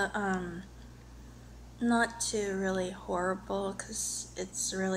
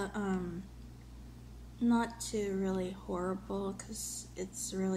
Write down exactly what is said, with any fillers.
um, not too really horrible because it's really